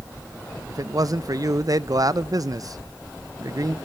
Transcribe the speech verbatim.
If it wasn't for you, they'd go out of business. The Green